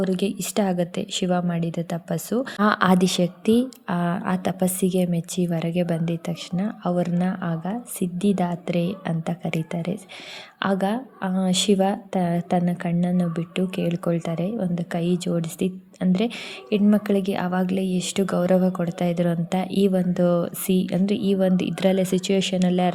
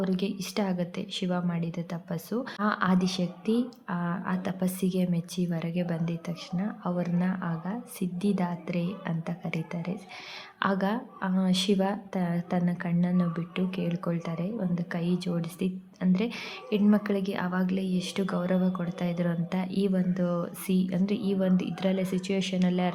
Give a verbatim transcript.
ಅವರಿಗೆ ಇಷ್ಟ ಆಗುತ್ತೆ ಶಿವ ಮಾಡಿದ ತಪಸ್ಸು. ಆ ಆದಿಶಕ್ತಿ ಆ ಆ ತಪಸ್ಸಿಗೆ ಮೆಚ್ಚಿ ಹೊರಗೆ ಬಂದಿದ ತಕ್ಷಣ ಅವ್ರನ್ನ ಆಗ ಸಿದ್ಧಿದಾತ್ರೆ ಅಂತ ಕರೀತಾರೆ. ಆಗ ಶಿವ ತ ತನ್ನ ಕಣ್ಣನ್ನು ಬಿಟ್ಟು ಕೇಳ್ಕೊಳ್ತಾರೆ, ಒಂದು ಕೈ ಜೋಡಿಸಿ. ಅಂದರೆ ಹೆಣ್ಮಕ್ಳಿಗೆ ಆವಾಗಲೇ ಎಷ್ಟು ಗೌರವ ಕೊಡ್ತಾಯಿದ್ರು ಅಂತ ಈ ಒಂದು ಸಿ ಅಂದರೆ ಈ ಒಂದು ಇದರಲ್ಲೇ ಸಿಚುವೇಶನಲ್ಲೇ